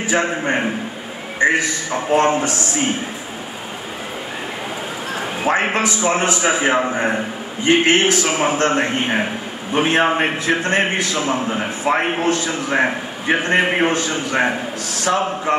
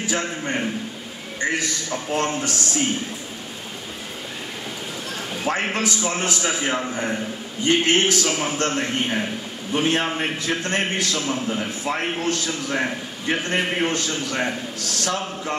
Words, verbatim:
judgment is upon the sea. Bible scholars का ख्याल है ये एक समंदर नहीं है, दुनिया में जितने भी समंदर हैं, फाइव ओशंस हैं, जितने भी ओशंस हैं, सब का